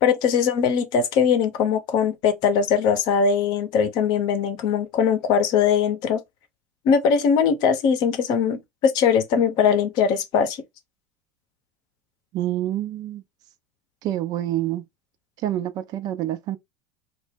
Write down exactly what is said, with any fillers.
Pero entonces son velitas que vienen como con pétalos de rosa adentro y también venden como con un cuarzo dentro. Me parecen bonitas y dicen que son pues chéveres también para limpiar espacios. Mm, qué bueno. Sí, a mí la parte de las velas también